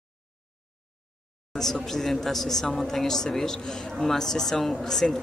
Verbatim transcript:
Sou presidente da Associação Montanhas de Saberes, uma associação recente